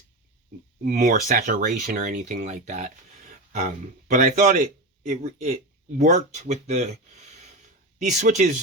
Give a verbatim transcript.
more saturation or anything like that. Um, but I thought it, it, it worked with the, these switches